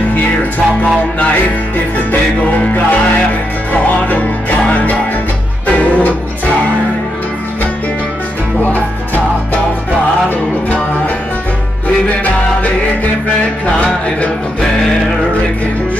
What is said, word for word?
Here and talk all night if the big old guy in the corner will buy my old times. Slip off the top of a bottle of wine, living out a different kind of American